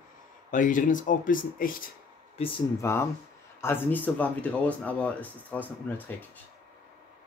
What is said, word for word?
Weil hier drin ist auch ein bisschen echt bisschen warm. Also nicht so warm wie draußen, aber es ist draußen unerträglich.